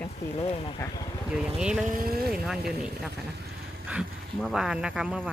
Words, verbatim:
จังสีเลยนะคะอยู่อย่างนี้เลยนอนอยู่นี่นะคะนะเมื่อวานนะคะเมื่อวาน